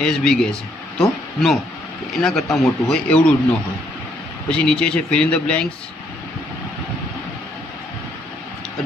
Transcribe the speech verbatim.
As big as તો નો, એના કરતાં મોટું હોય એવડું જ ન હોય. પછી નીચે છે ફિલ ઇન ધ બ્લેન્ક્સ.